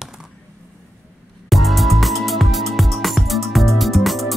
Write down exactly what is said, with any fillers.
(no speech)